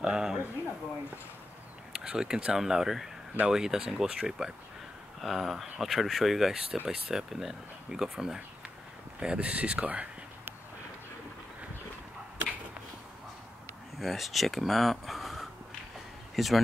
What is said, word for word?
Um, so it can sound louder. That way he doesn't go straight pipe. Uh, I'll try to show you guys step by step, and then we go from there. But yeah, this is his car. You guys check him out. He's running.